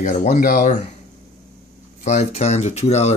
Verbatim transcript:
You got a one dollar, five times a two dollar